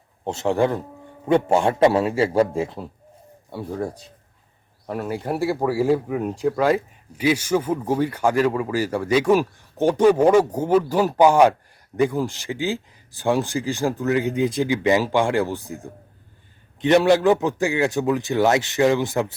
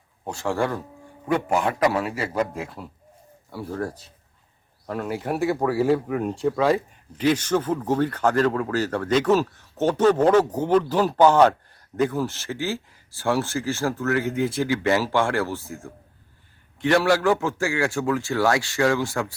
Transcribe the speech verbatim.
অসাধারণ। পুরো পাহাড়টা মানে কি একবার দেখুন, আমি ধরে আছি, কারণ এখান থেকে পড়ে গেলে পুরো নিচে প্রায় দেড়শো ফুট গভীর খাদের উপরে পড়ে যেতে হবে। দেখুন কত বড় গোবর্ধন পাহাড়, দেখুন সেটি স্বয়ং শ্রীকৃষ্ণ তুলে রেখে দিয়েছে, এটি ব্যাং পাহাড়ে অবস্থিত। কিরম লাগলো প্রত্যেকের কাছে বলছে লাইক, শেয়ার এবং সাবস্ক্রাইব।